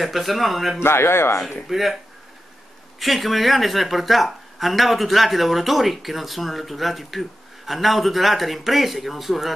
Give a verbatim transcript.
perché no non è vai, vai avanti. cinque milioni di anni se ne portava, andavano tutelati i lavoratori che non sono tutelati più, andavano tutelate le imprese che non sono